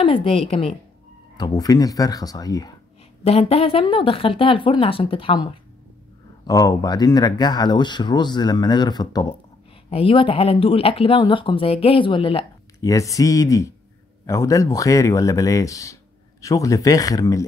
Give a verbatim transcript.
خمس دقايق كمان. طب وفين الفرخة صحيح؟ دهنتها سمنة ودخلتها الفرن عشان تتحمر. اه وبعدين نرجعها على وش الرز لما نغرف الطبق. ايوه تعالى ندوق الاكل بقى ونحكم زي الجاهز ولا لا. يا سيدي اهو ده البخاري ولا بلاش، شغل فاخر من